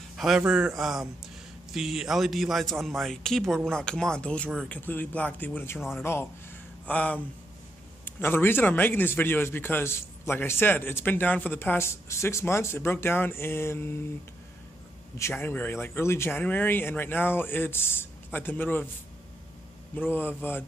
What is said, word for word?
However, um, the L E D lights on my keyboard will not come on. Those were completely black. They wouldn't turn on at all. Um, now, the reason I'm making this video is because, like I said, it's been down for the past six months. It broke down in January, like early January, and right now it's like the middle of middle of uh,